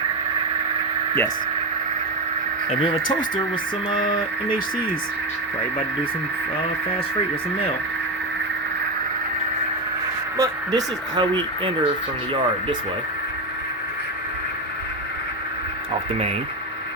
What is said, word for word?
Yes. And we have a toaster with some uh, M H Cs. Probably about to do some uh, fast freight with some mail. But this is how we enter from the yard, this way. Off the main.